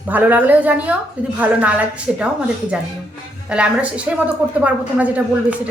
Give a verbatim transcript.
ভালো লাগলেও জানিও, যদি ভালো না লাগে সেটাও আমাদেরকে জানিও, তাহলে আমরা সেই মতো করতে পারবো। তোমরা যেটা বলবে সেটা